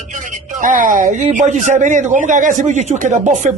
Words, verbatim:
Eh, gli voglio sapere, come cazzo mi chiude da boffe